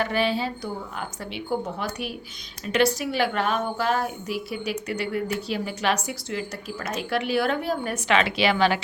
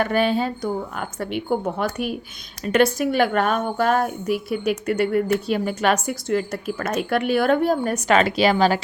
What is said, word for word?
कर रहे हैं, तो आप सभी को बहुत ही इंटरेस्टिंग लग रहा होगा। देखिए देखते देखते देखिए हमने क्लास सिक्स टू एट तक की पढ़ाई कर ली और अभी हमने स्टार्ट किया हमारा